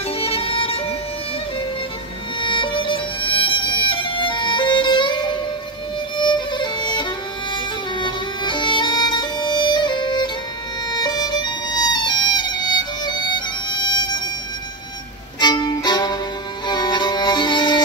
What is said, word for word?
(no speech)